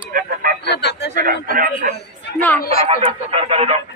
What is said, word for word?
বাতাসের মতো না